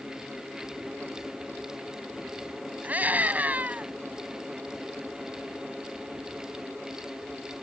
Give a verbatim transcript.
(no speech)